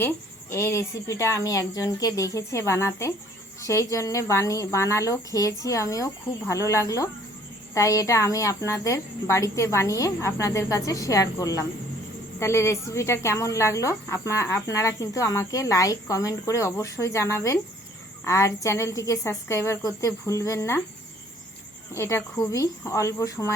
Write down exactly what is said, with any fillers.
এই রেসিপিটা আমি একজনকে দেখেছি বানাতে, সেই জন্যে বানি বানালো খেয়েছি আমিও, খুব ভালো লাগলো। তাই এটা আমি আপনাদের বাড়িতে বানিয়ে আপনাদের কাছে শেয়ার করলাম। তাহলে রেসিপিটা কেমন লাগলো আপনারা আপনারা কিন্তু আমাকে লাইক কমেন্ট করে অবশ্যই জানাবেন, আর চ্যানেলটিকে সাবস্ক্রাইবার করতে ভুলবেন না। এটা খুবই অল্প সময়